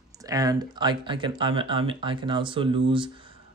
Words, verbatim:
and I, I can I'm, I'm I can also lose